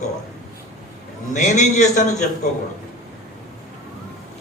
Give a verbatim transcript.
నేనేం చేశానో చెప్పుకోకూడదు.